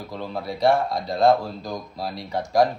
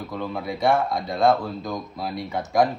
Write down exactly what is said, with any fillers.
Kurikulum Merdeka adalah untuk meningkatkan